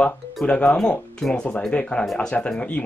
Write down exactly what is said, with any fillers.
裏側も起毛素材でかなり足当たりのいいもの